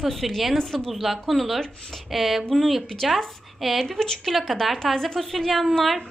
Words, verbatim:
fasulye nasıl buzluğa konulur? Ee, bunu yapacağız. Ee, bir buçuk kilo kadar taze fasulyem var.